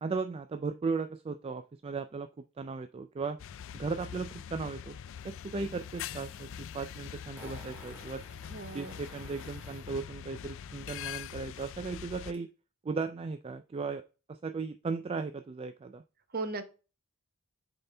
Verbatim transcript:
आता बघ ना, आता भरपूर वेळा कसं होतं ऑफिसमध्ये आपल्याला खूप तणाव येतो किंवा घरात आपल्याला खूप तणाव येतो. त्यात तू काही करतेस का असं, की पाच मिनिटं शांत बसायचं किंवा तीस हो. सेकंद एकदम शांत बसून काहीतरी चिंतन-मनन करायचं, असं काही तुझं काही उदाहरण आहे का? किंवा असा काही तंत्र आहे का तुझा एखादा? हो, नक्क